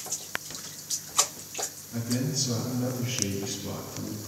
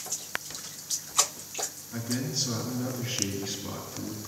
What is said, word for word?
Again, so I have another shady spot for you.